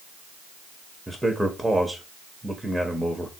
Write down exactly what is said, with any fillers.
The speaker paused, looking at him over